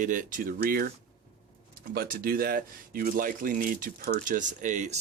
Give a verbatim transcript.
it to the rear. But to do that, you would likely need to purchase a